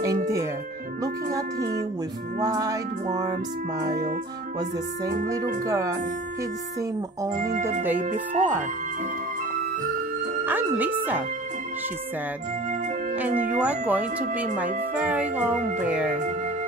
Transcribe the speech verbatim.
And there, looking at him with wide, warm smile, was the same little girl he'd seen only the day before. "I'm Lisa," she said, "and you are going to be my very own bear.